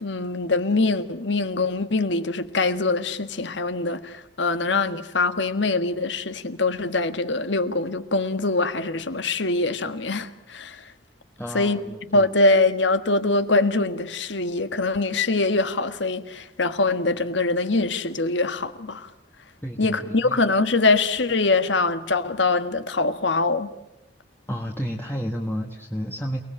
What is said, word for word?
嗯，你的命命宫命里就是该做的事情，还有你的呃能让你发挥魅力的事情，都是在这个六宫，就工作还是什么事业上面。所以啊，以后对你要多多关注你的事业，可能你事业越好，所以然后你的整个人的运势就越好吧。你也可对对对，你有可能是在事业上找到你的桃花哦。哦，对，他也这么，就是上面